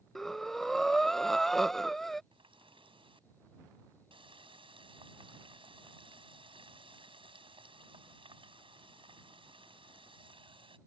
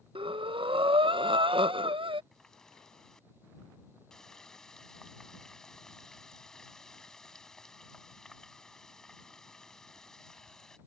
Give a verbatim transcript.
(no speech)